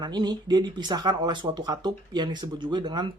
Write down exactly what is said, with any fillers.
ini dia dipisahkan oleh suatu katup yang disebut juga dengan